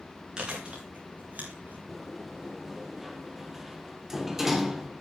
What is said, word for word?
(no speech)